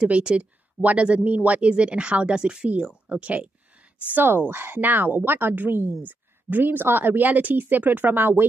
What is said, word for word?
activated. What does it mean? What is it? And how does it feel? Okay. So now, what are dreams? Dreams are a reality separate from our waking